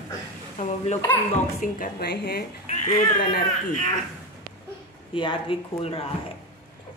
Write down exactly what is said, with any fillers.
हम हम लोग अनबॉक्सिंग कर रहे हैं रोड रनर की। ये आदमी खोल रहा है।